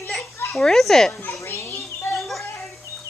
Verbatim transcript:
Where is it?